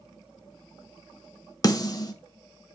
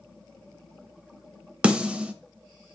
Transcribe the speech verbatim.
(no speech)